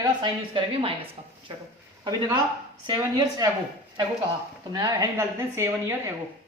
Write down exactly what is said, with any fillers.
Sign use करेंगे minus का। चलो अभी देखा सेवन ईयर्स एगो, एगो कहा तो नया है निकाल लेते हैं सेवन ईयर एगो।